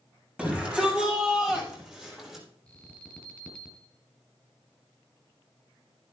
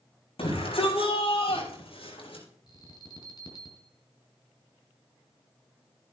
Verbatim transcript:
Come on!